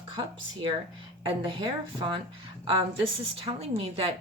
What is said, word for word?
Cups here and the Hierophant, um, this is telling me that